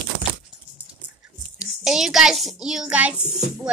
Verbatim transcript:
And you guys, you guys.